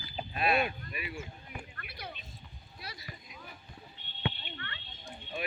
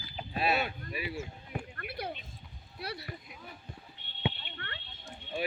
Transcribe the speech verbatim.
হ্যাঁ very good আমি তো